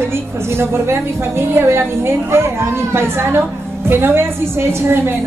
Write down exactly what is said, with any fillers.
disco, sino por ver a mi familia, ver a mi gente, a mis paisanos, que no vea si se echa de menos.